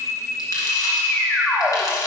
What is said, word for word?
(no speech)